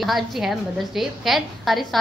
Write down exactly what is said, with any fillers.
आज है mother's day. खैर सारे